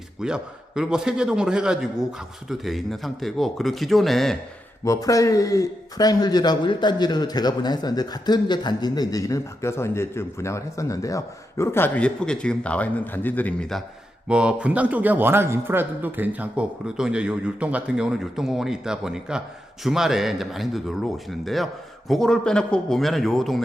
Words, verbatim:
있고요. 그리고 뭐 세제동으로 해가지고 가구수도 되어 있는 상태고, 그리고 기존에 뭐 프라이, 프라임 힐즈라고 일 단지를 제가 분양했었는데, 같은 이제 단지인데 이제 이름이 바뀌어서 이제 좀 분양을 했었는데요. 이렇게 아주 예쁘게 지금 나와 있는 단지들입니다. 뭐 분당 쪽에 워낙 인프라들도 괜찮고, 그리고 또 이제 요 율동 같은 경우는 율동공원이 있다 보니까 주말에 이제 많이들 놀러 오시는데요. 그거를 빼놓고 보면은 요 동네